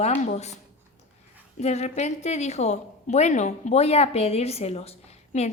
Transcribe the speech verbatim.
ambos. De repente dijo, bueno, voy a pedírselos. Mientras